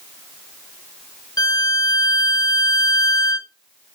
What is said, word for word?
(no speech)